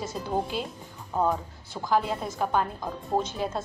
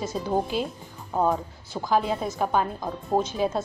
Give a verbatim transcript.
अच्छे से धो के और सुखा लिया था इसका पानी और पोंछ लिया था